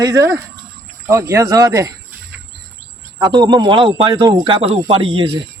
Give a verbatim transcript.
થઈ જાય હવે ઘેર જવા દે આ તો મોડા ઉપાડી તો હુકા પછી ઉપાડી ગયે છે